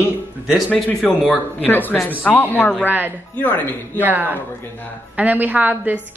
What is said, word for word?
This makes me feel more, you know, Christmas. Christmassy. I want more like, red. You know what I mean? You yeah. know what we're getting at. And then we have this